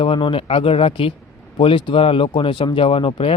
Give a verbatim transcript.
જવાનોને આગળ રાખી પોલીસ દ્વારા લોકોને સમજાવવાનો પ્રયાસ